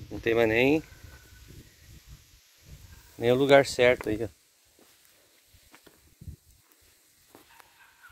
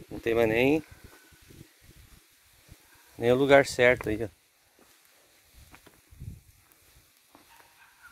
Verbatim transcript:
Não tem mais nem, nem o lugar certo aí, ó.